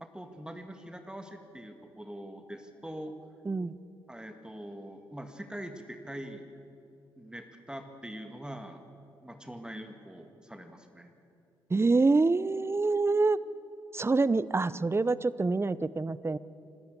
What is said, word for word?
あと、隣の平川市っていうところですと、うん。えっと、まあ、世界一でかいねぷたっていうのが、まあ、町内運行されますね。ええ。それみあ、それはちょっと見ないといけません。